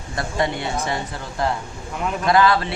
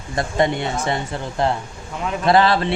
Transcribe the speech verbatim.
दबता नहीं है, सेंसर होता है खराब नहीं।